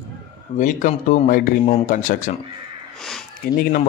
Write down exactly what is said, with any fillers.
Welcome to my dream home construction. இன்றைக்கி நம்ம